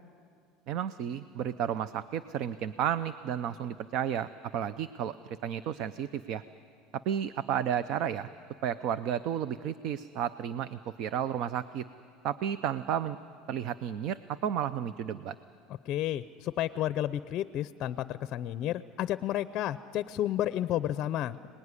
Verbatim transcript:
Memang sih, berita rumah sakit sering bikin panik dan langsung dipercaya, apalagi kalau ceritanya itu sensitif ya. Tapi apa ada cara ya supaya keluarga itu lebih kritis saat terima info viral rumah sakit, tapi tanpa men- terlihat nyinyir atau malah memicu debat? Oke, supaya keluarga lebih kritis tanpa terkesan nyinyir, ajak mereka cek sumber info bersama.